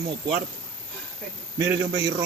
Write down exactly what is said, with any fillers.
Mau kuart. Mira yung bahirong